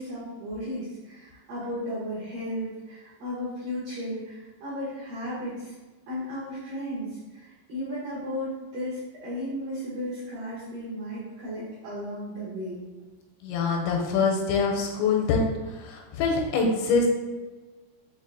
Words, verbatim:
some worries about our health, our future, our habits, and our friends, even about this invisible scars we might collect along the way. Yeah, the first day of school that felt exist